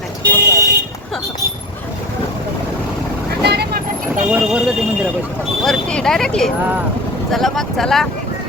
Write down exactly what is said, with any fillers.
वर वर जाते मंदिरापाशी वरती डायरेक्टली. चला मग चला.